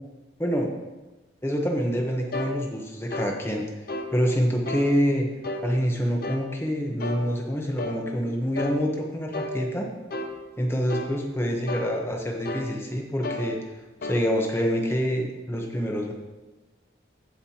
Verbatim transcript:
Bueno, eso también depende como de los gustos de cada quien, pero siento que al inicio uno como que, no, no sé cómo decirlo, como que uno es muy amotro con la raqueta, entonces pues puede llegar a, a ser difícil, ¿sí? Porque, o sea, digamos, créeme que los primeros